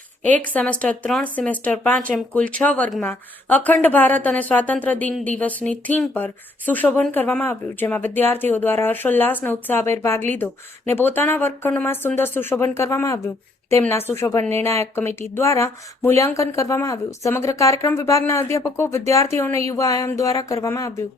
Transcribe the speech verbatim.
એક સેમેસ્ટર ત્રણ સેમેસ્ટર પાંચ એમ કુલ છ વર્ગમાં અખંડ ભારત અને સ્વાતંત્ર્ય દિન દિવસની થીમ પર સુશોભન કરવામાં આવ્યું, જેમાં વિદ્યાર્થીઓ દ્વારા હર્ષોલ્લાસ અને ઉત્સાહભેર ભાગ લીધો અને પોતાના વર્ગખંડમાં સુંદર સુશોભન કરવામાં આવ્યું. તેમના સુશોભન નિર્ણાયક કમિટી દ્વારા મૂલ્યાંકન કરવામાં આવ્યું. સમગ્ર કાર્યક્રમ વિભાગના અધ્યાપકો, વિદ્યાર્થીઓ અને યુવા આયામ દ્વારા કરવામાં આવ્યું.